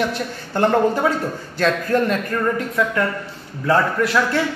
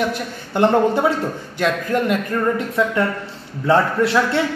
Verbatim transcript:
যাচ্ছে, তাহলে আমরা বলতে পারি তো যে অ্যাট্রিয়াল নাইট্রিউরেটিক ফ্যাক্টর ব্লাড প্রেশারকে